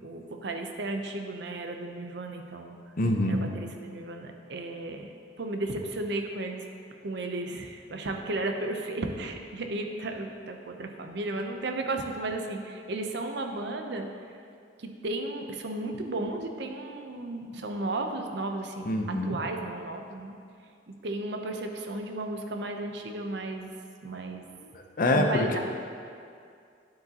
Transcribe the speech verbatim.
o vocalista é antigo, né? Era do Nirvana, então. Uhum. Era baterista do Nirvana. É, pô, me decepcionei com eles. Com eles. Eu achava que ele era perfeito. E aí tá, tá contra a família, mas não tem a ver com o assunto. Mas assim, eles são uma banda que tem, são muito bons e tem, são novos, novos assim, uhum. atuais, né? Novos. E tem uma percepção de uma música mais antiga, mais. mais é, porque...